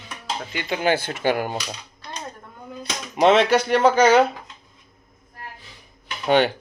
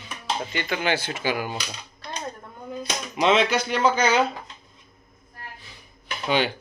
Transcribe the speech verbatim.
ते तर नाही सूट करणार मका. मम्मी कसली मका ग? होय